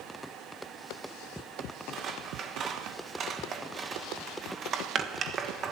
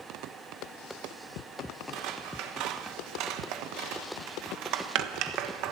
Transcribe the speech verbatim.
(no speech)